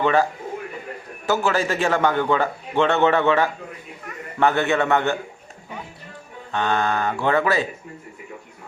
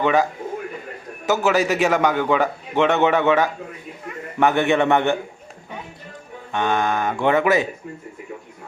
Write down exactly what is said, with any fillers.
घोडा तो घोडा इथं गेला मागं घोडा घोडा घोडा घोडा मागं गेला मागं हां घोडा कुठे